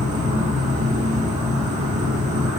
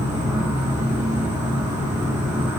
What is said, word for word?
(no speech)